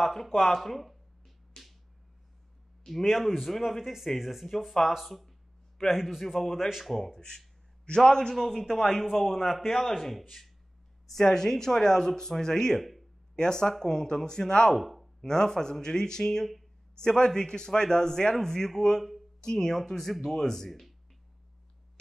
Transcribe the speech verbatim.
quatro, quatro, menos um vírgula noventa e seis. É assim que eu faço para reduzir o valor das contas. Joga de novo, então, aí o valor na tela, gente. Se a gente olhar as opções aí, essa conta no final, né, fazendo direitinho, você vai ver que isso vai dar zero vírgula quinhentos e doze.